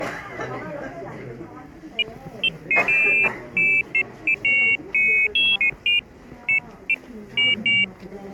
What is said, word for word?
(no speech)